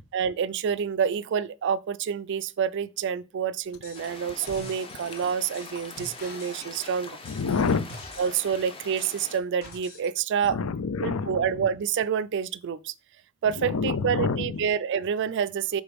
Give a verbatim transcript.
and ensuring uh, equal opportunities for rich and poor children, and also make uh, laws against discrimination stronger. Also, like create system that give extra to adva- disadvantaged groups. Perfect equality where everyone has the same